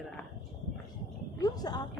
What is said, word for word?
Yung sa akin.